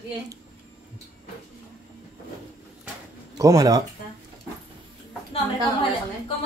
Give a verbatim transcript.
Bien. ¿Cómo es la? No, hombre, ¿cómo es la?